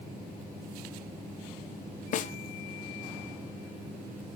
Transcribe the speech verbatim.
(no speech)